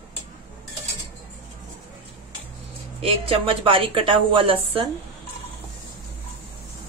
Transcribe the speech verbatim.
एक चम्मच बारीक कटा हुआ लहसुन,